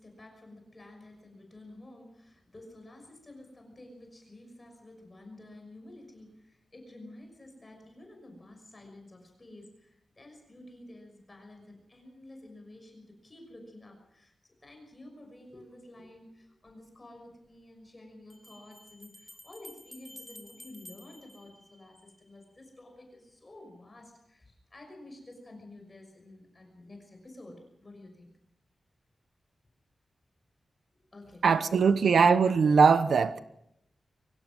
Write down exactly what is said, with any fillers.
step back from the planets and return home, the solar system is something which leaves us with wonder and humility. It reminds us that even in the vast silence of space, there is beauty, there is balance, and endless innovation to keep looking up. So, thank you for being on this line, on this call with me, and sharing your thoughts and all the experiences and what you learned about the solar system. As this topic is so vast, I think we should just continue this in a next episode. What do you think? Okay. Absolutely, I would love that.